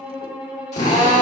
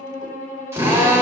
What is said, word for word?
(no speech)